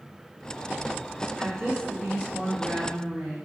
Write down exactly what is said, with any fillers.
At this, the bees formed around the ring.